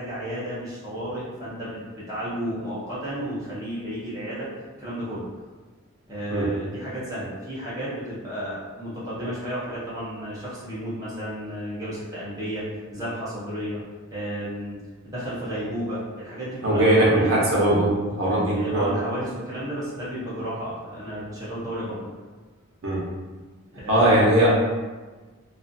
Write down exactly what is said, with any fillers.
محتاج عيادة مش طوارئ، فأنت بت بتعالجه مؤقتًا وتخلّيه يبقى ييجي العيادة، الكلام ده كلّه. إمم. آآ دي حاجات سهلة. في حاجات بتبقى متقدمة شوية وحاجات طبعًا شخص بيموت مثلًا، جاله سكتة قلبية، ذبحة صدرية، آمم دخل في غيبوبة، الحاجات دي أو كلّها جاي لك من حادثة برضه، الحوارات دي، اللي هو آه. الحوادث والكلام ده، بس ده بيبقى جراحة أكتر. أنا كنت شغال طوارئ برضه. إمم. آه، يعني آآ هي